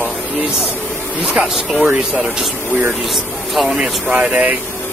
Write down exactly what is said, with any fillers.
He's he's got stories that are just weird. He's telling me it's Friday.